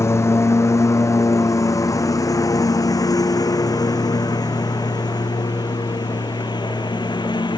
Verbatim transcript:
(no speech)